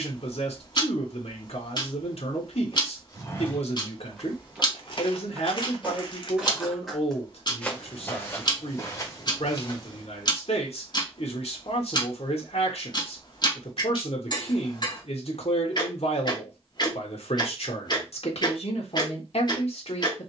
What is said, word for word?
possessed two of the main causes of internal peace. It was a new country, and it was inhabited by a people grown old in the exercise of freedom. The President of the United States is responsible for his actions, but the person of the king is declared inviolable by the French Charter. Skipper's uniform in every street of